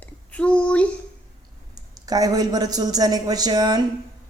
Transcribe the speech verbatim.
चूल. काय होईल बरं चूलचं अनेक वचन?